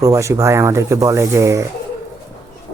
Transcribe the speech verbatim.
প্রবাসী ভাই আমাদেরকে বলে যে